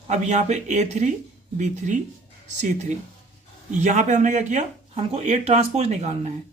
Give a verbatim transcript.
अब यहाँ पे ए three B three C three, यहाँ पे हमने क्या किया, हमको ए ट्रांसपोज निकालना है,